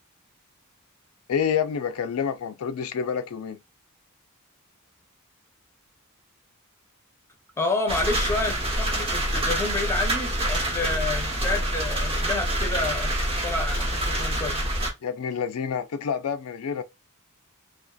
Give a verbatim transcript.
ايه يا ابني، بكلمك ما بتردش ليه؟ بالك يومين. اه معلش بقى، صاحبي كنت التليفون بعيد عني. اصل كنت قاعد في دهب كده، طالع احس انه كويس. يا ابن اللذينه، تطلع دهب من غيرك؟